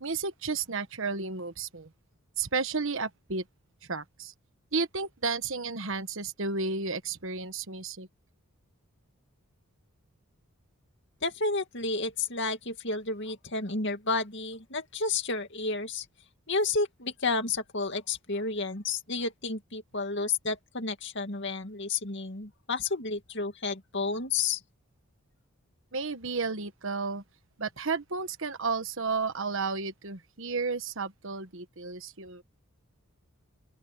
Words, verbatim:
Music just naturally moves me, especially upbeat tracks. Do you think dancing enhances the way you experience music? Definitely, it's like you feel the rhythm in your body, not just your ears. Music becomes a full experience. Do you think people lose that connection when listening, possibly through headphones? Maybe a little, but headphones can also allow you to hear subtle details you